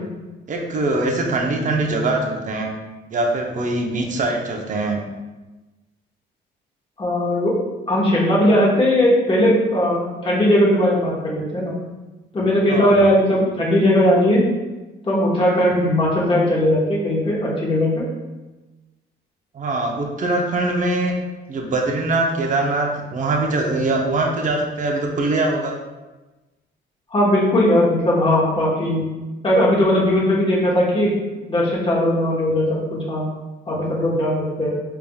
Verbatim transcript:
एक ऐसे ठंडी ठंडी जगह चलते हैं या फिर कोई बीच साइड चलते हैं। और हम शिमला भी जा सकते हैं, ये पहले अ, ठंडी जगह के बारे में बात कर लेते हैं ना। तो मैं तो कहता हूँ हाँ यार, जब ठंडी जगह जानी है तो हम उत्तराखंड हिमाचल साइड चले जाते हैं, कहीं पे अच्छी जगह पे। हाँ, उत्तराखंड में जो बद्रीनाथ केदारनाथ वहां भी जा, या वहां तो जा सकते हैं, अभी तो खुल गया होगा। हाँ बिल्कुल यार, मतलब हाँ काफी। अभी तो मतलब न्यूज़ में भी देखा था कि दर्शन चालू होने वाले, उधर सब कुछ। हाँ, काफी सब लोग जा सकते हैं।